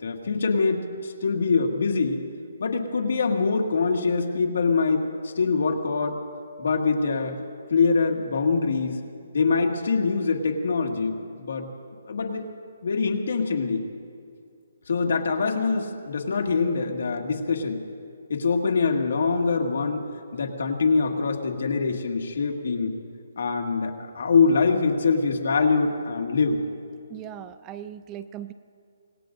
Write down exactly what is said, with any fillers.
The future may still be uh, busy, but it could be a more conscious. People might still work hard, but with uh, clearer boundaries. They might still use the technology, but but with very intentionally. So that awareness does not end the discussion. It's open a longer one that continue across the generation, shaping and how life itself is valued and lived. Yeah, I like completely